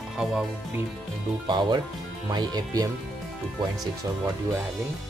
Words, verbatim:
how I would be do power my A P M two point six or what you are having.